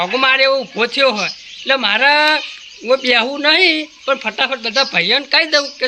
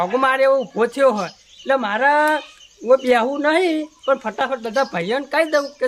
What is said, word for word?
ભાગો મારે એવો ઊભો થયો હોય એટલે મારા હું બેહું નહીં પણ ફટાફટ બધા ભાઈઓને કહી દઉં કે